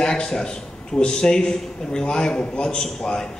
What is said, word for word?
access to a safe and reliable blood supply